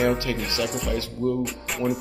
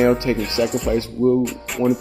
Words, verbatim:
Now taking sacrifice will one